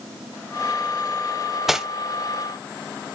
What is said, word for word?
(no speech)